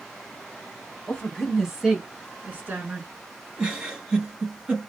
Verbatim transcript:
Oh, for goodness sake, I stammered.